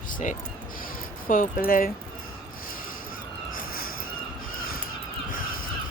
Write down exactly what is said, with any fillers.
Sit. Four below.